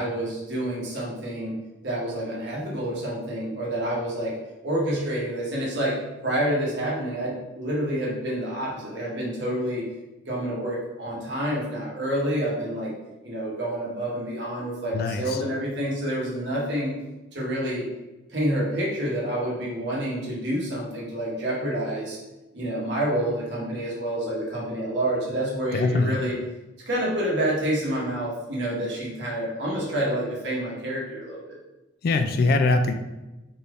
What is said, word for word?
I was doing something that was, like, unethical or something, or that I was, like, orchestrating this, and it's like, prior to this happening, I literally have been the opposite, like, I've been totally going to work on time, if not early, I've been, like, you know, going above and beyond with, like, the sales Nice. and everything, so there was nothing to really paint her a picture that I would be wanting to do something to, like, jeopardize, you know, my role at the company as well as, like, the company at large, so that's where it it Definitely. really it's kinda put a bad taste in my mouth, you know, that she kinda almost tried to, like, defame my character a little bit. Yeah, she had it out to